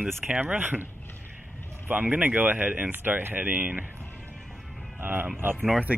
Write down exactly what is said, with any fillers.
this camera. But I'm gonna go ahead and start heading um, up north again.